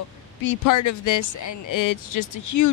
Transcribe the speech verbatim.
be part of this, and it's just a huge